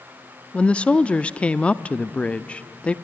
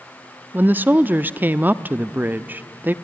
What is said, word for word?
When the soldiers came up to the bridge, they